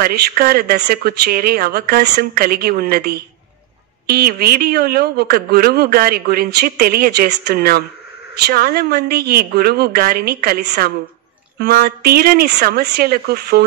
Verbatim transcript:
పరిష్కార దశకు చేరే అవకాశం కలిగి ఉన్నది. ఈ వీడియోలో ఒక గురువు గారి గురించి తెలియజేస్తున్నాం. చాలా మంది ఈ గురువు గారిని కలిసాము. మా తీరని సమస్యలకు ఫోన్